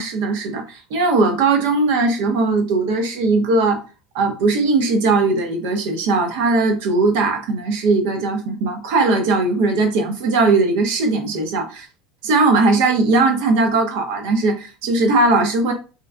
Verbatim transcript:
是的，是的，因为我高中的时候读的是一个呃不是应试教育的一个学校，它的主打可能是一个叫什么什么快乐教育或者叫减负教育的一个试点学校。虽然我们还是要一样参加高考啊，但是就是他老师会